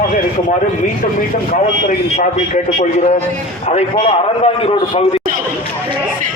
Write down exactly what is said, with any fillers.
இருக்குமாறு மீண்டும் மீண்டும் காவல்துறையின் சார்பில் கேட்டுக்கொள்கிறோம். அதே போல அறந்தாங்கி ரோடு பகுதி